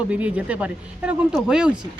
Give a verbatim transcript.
বেরিয়ে যেতে পারে, এরকম তো হয়েওছে।